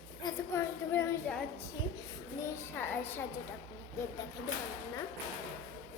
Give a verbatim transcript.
এত কষ্ট করে আমি যাচ্ছি, প্লিজ সাহায্যটা করতে, দেখাতে পারলাম না।